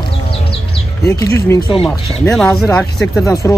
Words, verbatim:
эки жүз миң сом акча. Мен азыр архитектордон суроо